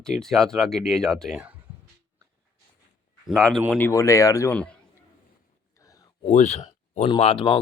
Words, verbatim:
तीर्थ यात्रा के लिए जाते हैं। नारद मुनि बोले अर्जुन, उस उन महात्माओं